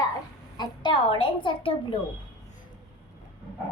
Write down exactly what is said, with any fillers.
একটা অরেঞ্জ একটা ব্লু।